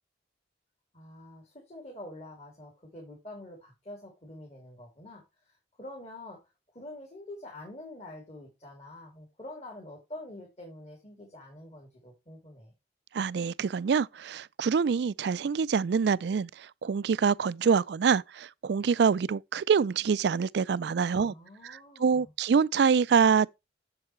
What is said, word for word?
아, 수증기가 올라가서 그게 물방울로 바뀌어서 구름이 되는 거구나. 그러면 구름이 생기지 않는 날도 있잖아. 그럼 그런 날은 어떤 이유 때문에 생기지 않은 건지도 궁금해. 아, 네, 그건요. 구름이 잘 생기지 않는 날은 공기가 건조하거나 공기가 위로 크게 움직이지 않을 때가 많아요. 또 아. 기온 차이가